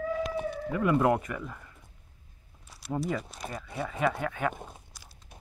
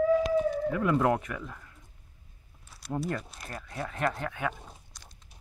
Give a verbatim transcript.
Det är väl en bra kväll. Vad mer? Här, här, här, här, här.